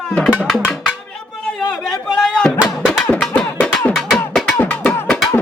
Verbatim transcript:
வேப்பலையோ வேப்பலையோ